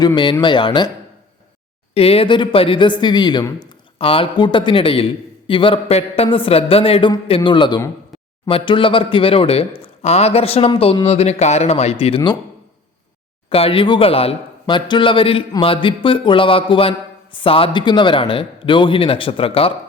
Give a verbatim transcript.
ഒരു മേന്മയാണ്. ഏതൊരു പരിതസ്ഥിതിയിലും ആൾക്കൂട്ടത്തിനിടയിൽ ഇവർ പെട്ടെന്ന് ശ്രദ്ധ നേടും എന്നുള്ളതും മറ്റുള്ളവർക്കിവരോട് ആകർഷണം തോന്നുന്നതിന് കാരണമായിത്തീരുന്നു. കഴിവുകളാൽ മറ്റുള്ളവരിൽ മതിപ്പ് ഉളവാക്കുവാൻ സാധിക്കുന്നവരാണ് രോഹിണി നക്ഷത്രക്കാർ.